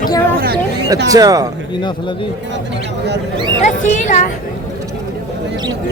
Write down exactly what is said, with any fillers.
ਅੱਛਾ ਕੀ ਨਸਲ ਹੈ ਜੀ?